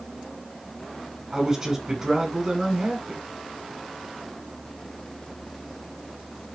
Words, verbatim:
I was just bedraggled and unhappy.